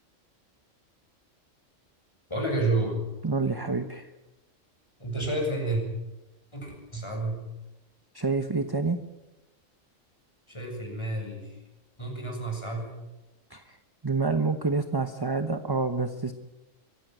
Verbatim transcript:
بقول لك يا جو، قول لي يا حبيبي. انت شايف ان ممكن السعادة؟ شايف ايه تاني؟ شايف المال ممكن يصنع السعادة؟ المال ممكن يصنع السعادة، اه بس